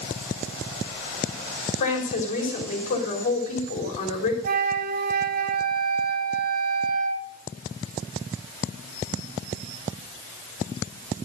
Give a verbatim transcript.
France has recently put her whole people on a Richter.